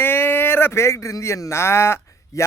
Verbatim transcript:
நேராக பேக்கிட்டு இருந்தீங்கன்னா